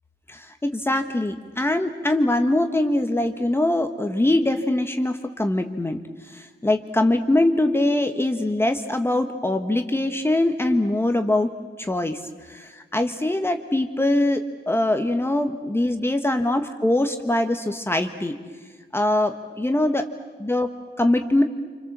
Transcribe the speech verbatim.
Exactly. And and one more thing is like, you know, redefinition of a commitment. Like commitment today is less about obligation and more about choice. I say that people, uh, you know, these days are not forced by the society. Uh, you know, the the commitment